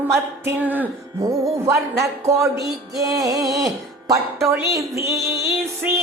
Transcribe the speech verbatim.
மத்தின் மூவர்ண கொடியே பட்டொளி வீசி